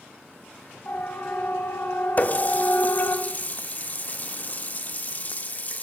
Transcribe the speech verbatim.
(no speech)